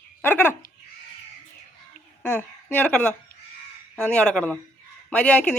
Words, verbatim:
ഇടക്കട ആ നീ അവിടെ കിടന്നോ ആ നീ അവിടെ കിടന്നോ മര്യാദയ്ക്ക്